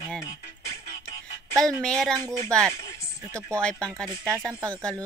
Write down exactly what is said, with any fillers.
Ayan. Palmerang gubat. Ito po ay pangkaligtasan, pagkaluto